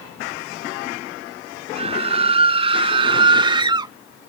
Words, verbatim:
(no speech)